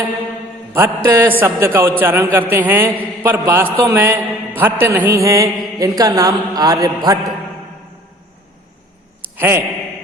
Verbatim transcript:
भट्ट शब्द का उच्चारण करते हैं, पर वास्तव में भट्ट नहीं है, इनका नाम आर्यभट्ट है।